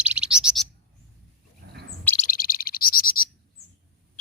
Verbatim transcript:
(no speech)